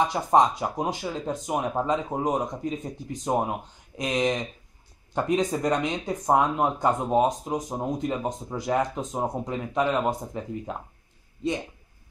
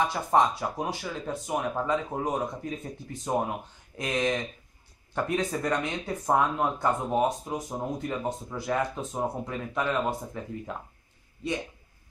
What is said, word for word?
faccia a faccia, conoscere le persone, parlare con loro, capire che tipi sono e capire se veramente fanno al caso vostro, sono utili al vostro progetto, sono complementari alla vostra creatività. Yeah!